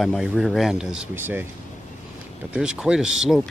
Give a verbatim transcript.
My rear end, as we say. But there's quite a slope